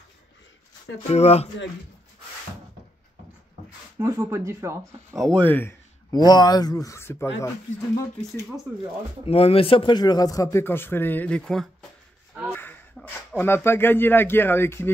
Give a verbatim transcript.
Ça tu vois. Moi, je vois pas de différence. Ah ouais. Ouah, ouais, c'est pas un grave. Un peu plus de mop et c'est bon, ça verra pas. Ouais, mais ça, après, je vais le rattraper quand je ferai les, les coins. Ah. On n'a pas gagné la guerre avec une